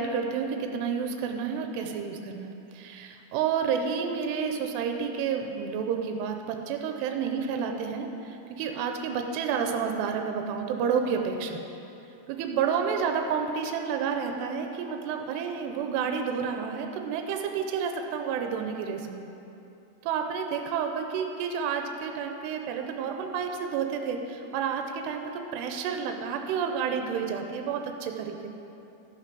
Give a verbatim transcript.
करती हूँ कि कितना यूज़ करना है और कैसे यूज़ करना है। और रही मेरे सोसाइटी के लोगों की बात, बच्चे तो खैर नहीं फैलाते हैं, क्योंकि आज के बच्चे ज़्यादा समझदार हैं, मैं बताऊँ तो बड़ों की अपेक्षा। क्योंकि बड़ों में ज़्यादा कंपटीशन लगा रहता है कि मतलब अरे वो गाड़ी धो रहा है तो मैं कैसे पीछे रह सकता हूँ गाड़ी धोने की रेस में। तो आपने देखा होगा कि ये जो आज के टाइम पे, पहले तो नॉर्मल पाइप से धोते थे और आज के टाइम पे तो प्रेशर लगा के और गाड़ी धोई जाती है बहुत अच्छे तरीके से।